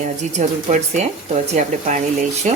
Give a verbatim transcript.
હજી જરૂર પડશે તો હજી આપણે પાણી લઈશું.